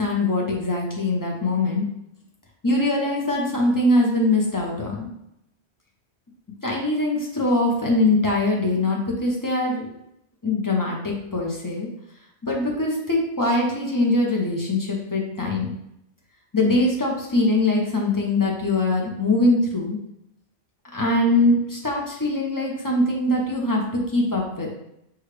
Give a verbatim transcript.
understand what exactly in that moment, you realize that something has been missed out on. Tiny things throw off an entire day, not because they are dramatic per se, but because they quietly change your relationship with time. The day stops feeling like something that you are moving through and starts feeling like something that you have to keep up with.